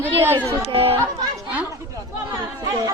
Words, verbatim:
কি হয়েছে?